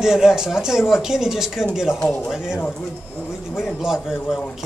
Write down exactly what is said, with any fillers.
Did excellent. I tell you what, Kenny just couldn't get a hole. You know, we, we, we didn't block very well when Kenny